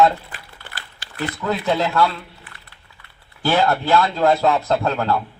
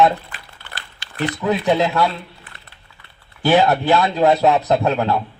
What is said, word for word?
School चले हम, ये अभियान जो है सो आप सफल बनाओ।